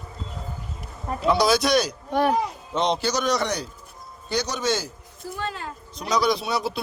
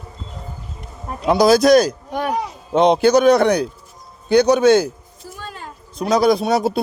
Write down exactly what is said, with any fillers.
রান্না হয়েছে? ও কে করবে ওখানে? কে করবে? সুমনা। সুমনা করে সুমনা